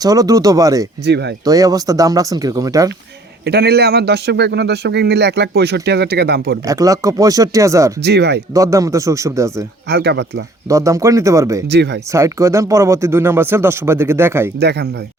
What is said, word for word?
হলো দ্রুত বাড়ে। জি ভাই। তো এই অবস্থা দাম রাখছেন কিরকম এটার? এটা নিলে আমার দর্শক ভাই কোনো দর্শক নিলে এক লাখ পঁয়ষট্টি হাজার টাকা দাম পড়বে। এক লক্ষ পঁয়ষট্টি হাজার? জি ভাই। দরদাম তো সুযোগ সুবিধা আছে হালকা পাতলা, দরদাম করে নিতে পারবে? জি ভাই। সাইড করে দেন, পরবর্তী দুই নাম্বার সেল দর্শক ভাইদেরকে দেখাই। দেখান ভাই।